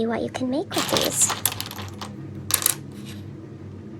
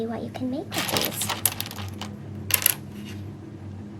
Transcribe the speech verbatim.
What you can make with these.